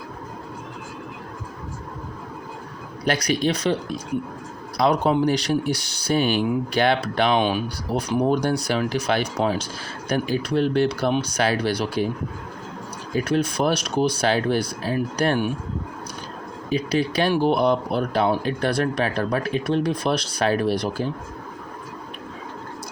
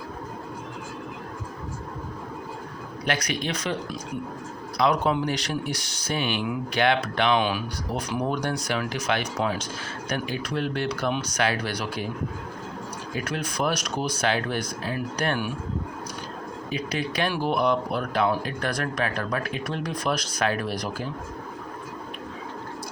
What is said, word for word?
Like see, if uh, our combination is saying gap down of more than seventy-five points, then it will become sideways. Okay, it will first go sideways and then it, it can go up or down, it doesn't matter, but it will be first sideways. Okay,